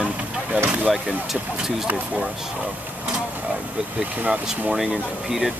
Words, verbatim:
And that'll be like a typical Tuesday for us. So, uh, but they came out this morning and competed.